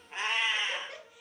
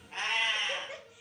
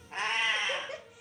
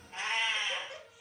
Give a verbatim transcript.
(no speech)